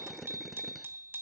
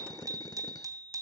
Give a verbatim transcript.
(no speech)